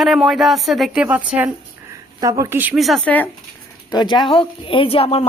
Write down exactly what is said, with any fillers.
এখানে ময়দা আছে দেখতে পাচ্ছেন, তারপর কিশমিশ আছে। তো যাই হোক, এই যে আমার